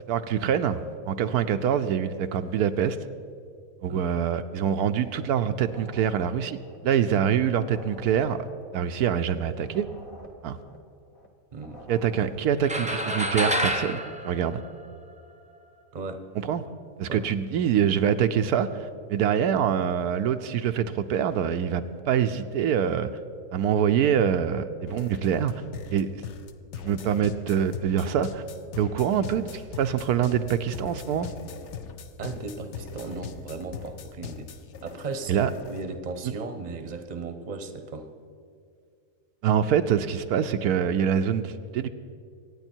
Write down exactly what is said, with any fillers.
Alors que l'Ukraine, en quatre-vingt-quatorze, il y a eu les accords de Budapest, où euh, ils ont rendu toute leur tête nucléaire à la Russie. Là, ils auraient eu leur tête nucléaire, la Russie n'aurait jamais attaqué. Hein. Qui attaque, un- qui attaque une puissance nucléaire? Personne. Regarde. Ouais. Tu comprends? Parce que tu te dis, je vais attaquer ça, mais derrière, euh, l'autre, si je le fais trop perdre, il va pas hésiter euh, à m'envoyer euh, des bombes nucléaires. Et je me permets de te dire ça. T'es au courant un peu de ce qui se passe entre l'Inde et le Pakistan en ce moment? Inde et Pakistan, non, vraiment pas. Aucune idée. Après, je Et sais là, qu'il y a des tensions, mais exactement quoi, je sais pas. bah, en fait, ce qui se passe, c'est qu'il y a la zone discutée